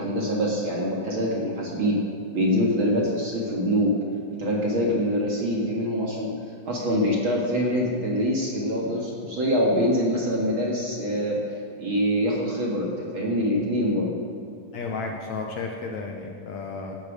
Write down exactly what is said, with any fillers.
هندسة بس يعني، كذلك المحاسبين بيديهم تدريبات في الصيف في بنوك. انت كذلك المدرسين في منهم اصلا اصلا بيشتغل في مهنه التدريس اللي هو دروس خصوصيه، او بينزل مثلا مدارس آه، ي- ياخد خبره. انت فاهمني الاثنين برضه. ايوه معاك بصراحه، شايف كده يعني.